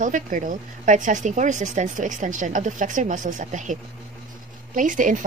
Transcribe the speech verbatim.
pelvic girdle by testing for resistance to extension of the flexor muscles at the hip. Place the infant